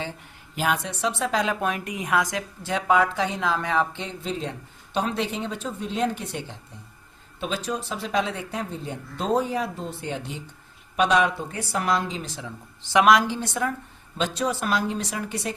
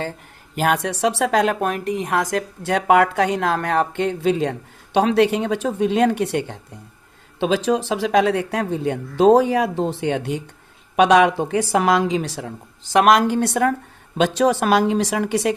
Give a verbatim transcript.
यहाँ से सबसे पहला पॉइंट यहाँ से जो है पार्ट का ही नाम है आपके विलयन। तो हम देखेंगे बच्चों विलयन किसे कहते हैं। तो बच्चों सबसे पहले देखते हैं विलयन, दो या दो से अधिक पदार्थों के समांगी मिश्रण को। समांगी मिश्रण बच्चों समांगी मिश्रण किसे